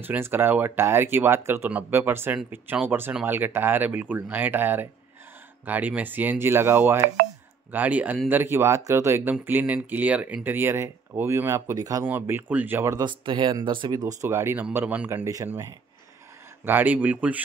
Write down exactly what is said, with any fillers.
Insurance कराया हुआ है। टायर की बात करें तो नब्बे परसेंट पचानवे परसेंट माल के टायर है, बिल्कुल नए टायर है। गाड़ी में सीएनजी लगा हुआ है। गाड़ी अंदर की बात करें तो एकदम क्लीन एंड क्लियर इंटीरियर है, वो भी मैं आपको दिखा दूंगा। बिल्कुल ज़बरदस्त है अंदर से भी दोस्तों, गाड़ी नंबर वन कंडीशन में है। गाड़ी बिल्कुल